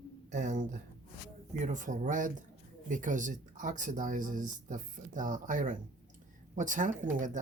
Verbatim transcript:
and beautiful red because it oxidizes the, the iron. What's happening at the